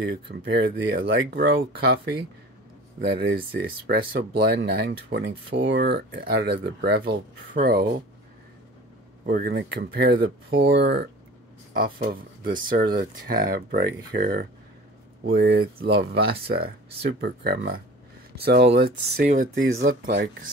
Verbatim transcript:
To compare the Allegro coffee, that is the Espresso Blend nine twenty-four out of the Breville Pro. We're going to compare the pour off of the Sur La tab right here with Lavazza Super Crema. So let's see what these look like.